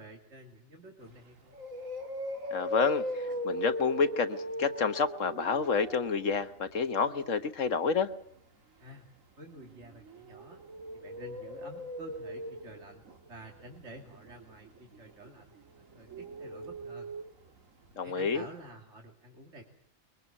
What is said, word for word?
Vậy tên những nhóm đối tượng này hay không? À vâng, mình rất muốn biết cách, cách chăm sóc và bảo vệ cho người già và trẻ nhỏ khi thời tiết thay đổi đó. À, với người già và trẻ nhỏ thì bạn nên giữ ấm cơ thể khi trời lạnh và tránh để họ ra ngoài khi trời trở lạnh hoặc là thời tiết thay đổi bất ngờ. Bạn Đồng hãy ý. bảo là họ được ăn uống đầy đủ,